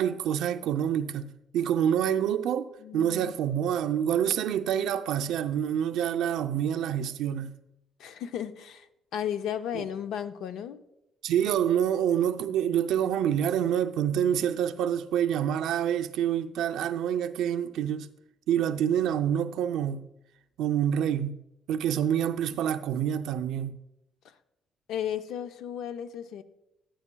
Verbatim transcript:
y cosa económica. Y como uno va en grupo, uno se acomoda. Igual usted necesita ir a pasear, uno, uno ya la comida la gestiona. Así sea pues, en un banco, ¿no? Sí, o uno, o uno, yo tengo familiares, uno de pronto en ciertas partes puede llamar a ver, es que hoy tal, ah, no, venga, que, ven, que ellos, y lo atienden a uno como, como un rey, porque son muy amplios para la comida también. Eso suele suceder.